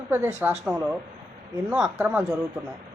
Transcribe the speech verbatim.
ఆంధ్రప్రదేశ్ రాష్ట్రంలో ఎన్నో అక్రమాలు జరుగుతున్నాయి.